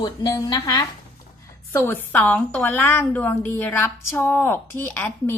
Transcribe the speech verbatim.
สูตรหนึ่งนะคะสูตรสองตัวล่างดวงดีรับโชคที่แอดมิ